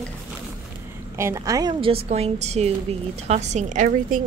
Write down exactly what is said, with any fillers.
And I am just going to be tossing everything